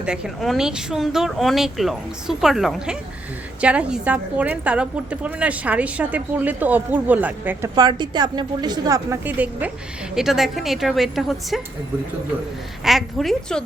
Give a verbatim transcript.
দেখেন অনেক সুন্দর, অনেক লং, সুপার লং। হ্যাঁ, যারা হিজাব পরেন তারা পরতে পারবেন, আর শাড়ির সাথে পরলে তো অপূর্ব লাগবে। একটা পার্টিতে আপনি পরলে শুধু আপনাকেই দেখবে। এটা দেখেন, এটার ওয়েটটা হচ্ছে এক ভরি চোদ্দ